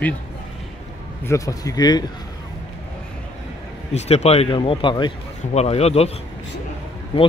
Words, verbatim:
Vous êtes fatigué, n'hésitez pas également, pareil. Voilà, il y a d'autres. Moi